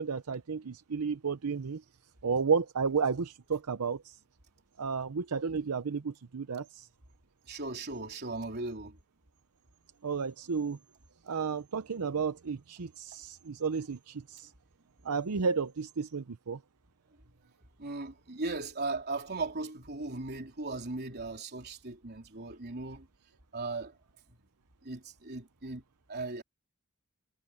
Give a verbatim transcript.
that I think is really bothering me, or want I, w- I wish to talk about, uh, which I don't know if you're available to do that. Sure, sure, sure. I'm available. All right, so um, talking about a cheat is always a cheat. Have you heard of this statement before? Mm, yes, I, I've come across people who've made who has made uh, such statements. But you know, uh, it's it it I